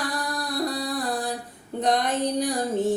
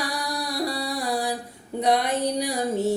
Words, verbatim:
गाईन मी